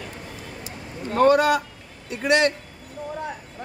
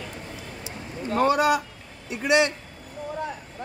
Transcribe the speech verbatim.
Nora इकडे